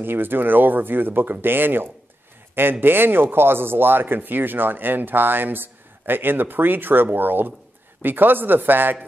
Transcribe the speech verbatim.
He was doing an overview of the book of Daniel. And Daniel causes a lot of confusion on end times in the pre-trib world because of the fact